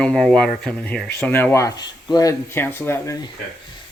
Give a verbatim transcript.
No more water coming here. So now watch. Go ahead and cancel that, Vinny. Okay.